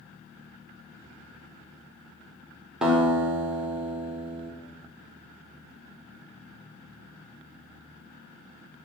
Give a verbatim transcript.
(no speech)